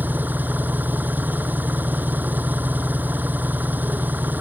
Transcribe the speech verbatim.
(no speech)